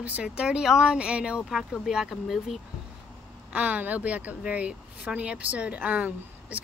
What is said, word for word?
episode thirty on, and it will probably be like a movie. Um, it'll be like a very funny episode. Um,